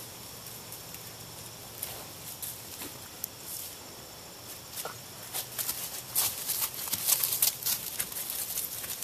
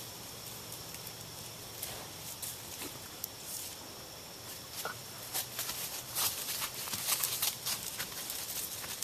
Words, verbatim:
(no speech)